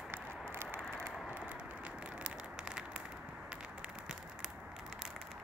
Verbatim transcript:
(no speech)